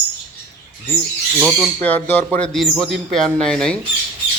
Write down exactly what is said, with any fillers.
নতুন পেয়ার দেওয়ার পরে দীর্ঘদিন পেয়ার নেয় নাই,